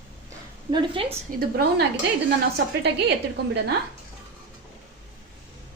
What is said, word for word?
ನೋಡಿ ಫ್ರೆಂಡ್ಸ್, ಇದು ಬ್ರೌನ್ ಆಗಿದೆ. ಇದನ್ನ ನಾವು ಸಪರೇಟ್ ಆಗಿ ಎತ್ತಿಡ್ಕೊಂಡ್ಬಿಡೋಣ.